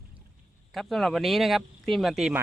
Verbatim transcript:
ครับสำหรับวันนี้นะครับที่มาตีหมา